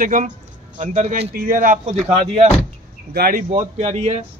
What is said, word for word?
से कम अंदर का इंटीरियर आपको दिखा दिया। गाड़ी बहुत प्यारी है।